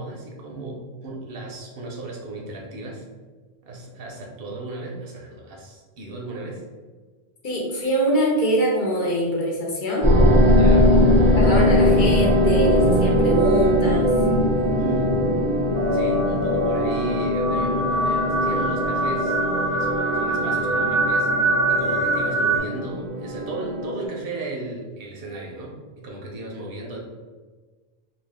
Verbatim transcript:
así como un- las, unas obras como interactivas. ¿Has, has actuado alguna vez? ¿Has, has ido alguna vez? Sí, fui a una que era como de improvisación. Ya. Agarraban a la gente, les hacían preguntas. Mm. Sí, un poco por ahí, eh, pero no, eh, se hacían unos cafés, más o menos, o espacios como cafés, y como que te ibas moviendo, o sea, todo, el- todo el café era el, el escenario, ¿no? Y como que te ibas moviendo